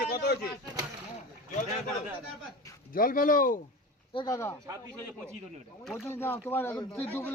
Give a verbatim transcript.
কত হয়েছে জল পেলো এ কাকা ছাব্বিশ পঁচিশ পঁচিশ দাও তোমার